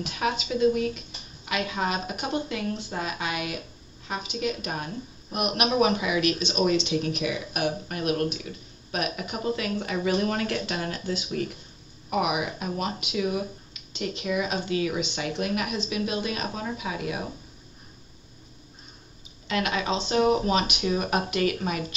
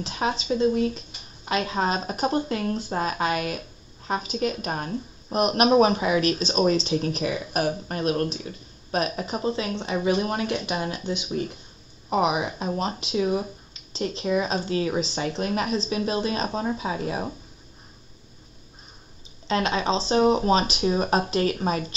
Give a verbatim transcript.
Tasks for the week, I have a couple things that I have to get done. Well, number one priority is always taking care of my little dude, but a couple things I really want to get done this week are I want to take care of the recycling that has been building up on our patio, and I also want to update my